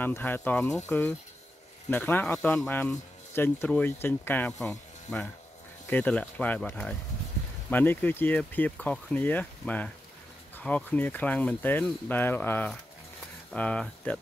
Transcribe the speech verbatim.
Anh thay tòm nó cứ nè khác ở toàn bàn chân trôi chân cà phòng mà kê từ lẹ phai bà thầy mà ní cứ chia phiếp khó khía mà khó khía khăn mình tên đây là